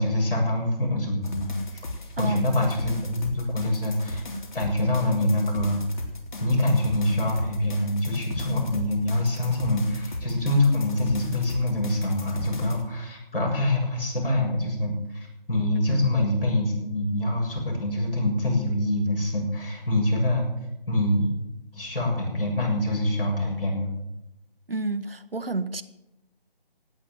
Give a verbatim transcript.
也是相当丰足的。我觉得吧，就是如果就是感觉到了你那个，你感觉你需要改变，你就去做，你你要相信，就是尊重你自己内心的这个想法，就不要不要太害怕失败了，就是你就这么一辈子，你你要做个点就是对你自己有意义的事，你觉得你需要改变，那你就是需要改变的。嗯，我很